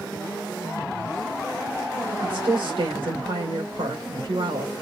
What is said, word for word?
It still stands in Pioneer Park in Puyallup.